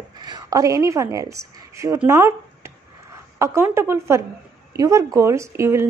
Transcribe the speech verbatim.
or anyone else. If you are not accountable for your goals, you will